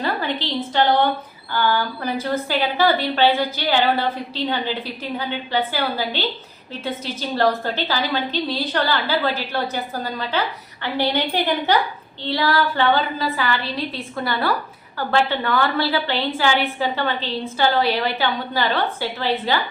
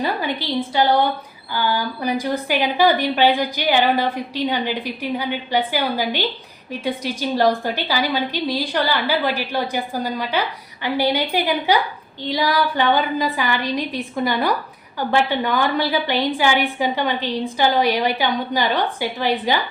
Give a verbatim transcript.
మనకి ఇన్స్టాలో మనం చూస్తే కనుక దీని ప్రైస్ వచ్చి around fifteen hundred fifteen hundred ప్లస్సే ఉందండి విత్ స్టిచ్చింగ్ బ్లౌజ్ తోటి. కానీ మనకి మీషోలో అండర్ బడ్జెట్లో వచ్చేస్తుంది అనమాట. అండ్ నేనైతే కనుక ఇలా ఫ్లవర్ ఉన్న శారీని తీసుకున్నాను. బట్ నార్మల్గా ప్లెయిన్ శారీస్ కనుక మనకి ఇన్స్టాలో ఏవైతే అమ్ముతున్నారో సెట్ వైజ్గా